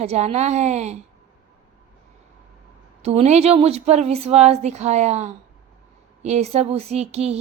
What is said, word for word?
खजाना है। तूने जो मुझ पर विश्वास दिखाया, ये सब उसी की